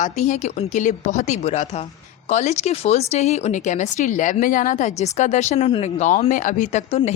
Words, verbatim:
आती हैं कि उनके लिए बहुत ही बुरा था। कॉलेज के फर्स्ट डे ही उन्हें केमिस्ट्री लैब में जाना था, जिसका दर्शन उन्होंने गांव में अभी तक तो नहीं